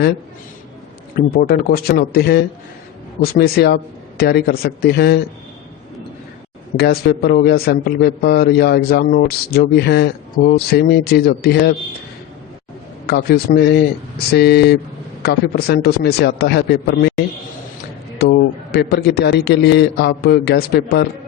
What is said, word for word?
Important question होते हैं, उसमें से आप तैयारी कर सकते हैं। गैस पेपर हो गया, सैम्पल पेपर या एग्ज़ाम नोट्स जो भी हैं वो सेम ही चीज़ होती है। काफ़ी उसमें से काफ़ी परसेंट उसमें से आता है पेपर में। तो पेपर की तैयारी के लिए आप गैस पेपर